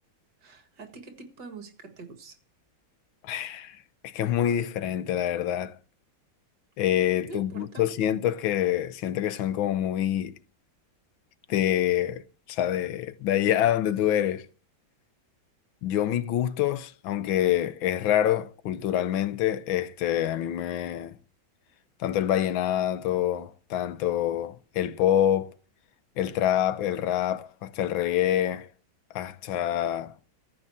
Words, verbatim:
¿A ti qué tipo de música te gusta? Es que es muy diferente, la verdad. Eh, No tus importa. gustos siento que, siento que son como muy de, o sea, de, de allá donde tú eres. Yo mis gustos, aunque es raro culturalmente, este, a mí me, tanto el vallenato, tanto el pop, el trap, el rap, hasta el reggae, hasta